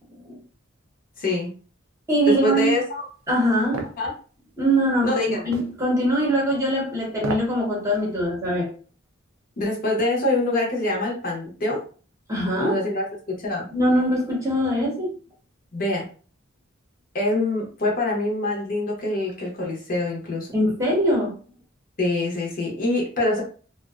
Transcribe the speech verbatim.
Sí. Y Después de eso, luego, ajá, ¿ah? no, no, No, dígame. continúo continúo y luego yo le, le termino como con todas mis dudas, a ver. Después de eso hay un lugar que se llama el Panteón. No Ajá, sé si lo has escuchado. no, no, no he escuchado de ese. Vean, es- fue para mí más lindo que el, que el Coliseo incluso. ¿En serio? Sí, sí, sí. Y, pero